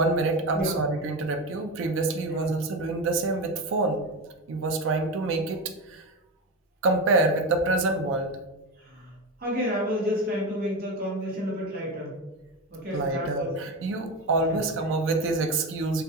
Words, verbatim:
One minute, I'm Yeah. sorry to interrupt you. Previously, he was also doing the same with phone. He was trying to make it compare with the present world. Again, I was just trying to make the conversation a bit lighter. Okay, that Lighter. was You always come up with his excuse.